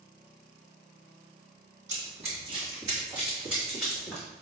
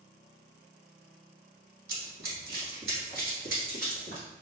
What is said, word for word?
(no speech)